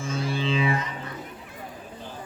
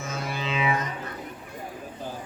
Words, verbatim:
(no speech)